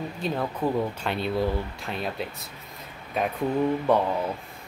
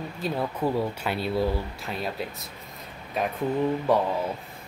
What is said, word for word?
you know, cool little, tiny little, tiny updates. Got a cool ball.